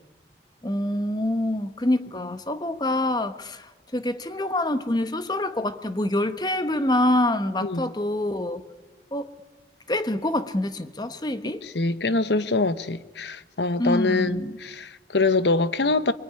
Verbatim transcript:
어 그니까 서버가 되게 챙겨가는 돈이 쏠쏠할 것 같아. 뭐 열 테이블만 음. 맡아도 어 꽤 될 것 같은데 진짜 수입이? 그치. 꽤나 쏠쏠하지. 아 나는 음. 그래서 너가 캐나다